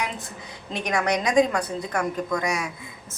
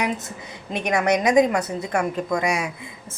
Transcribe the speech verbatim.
friends, இன்றைக்கி நம்ம என்ன தெரியுமா செஞ்சு காமிக்க போகிறேன்,